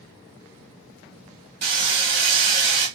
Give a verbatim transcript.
(no speech)